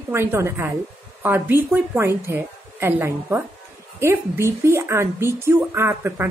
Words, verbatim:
point on L और B कोई point है L line पर, if B P and B Q are perpendicular